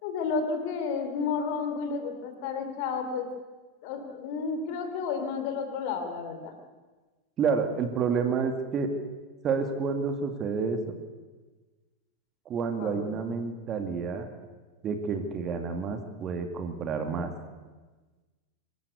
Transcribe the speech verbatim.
Pues el otro que es morrongo y le gusta estar echado, pues o- mm, creo que voy más del otro lado, la verdad. Claro, el problema es que, ¿sabes cuándo sucede eso? Cuando hay ¿Cuándo? una mentalidad de que el que gana más puede comprar más.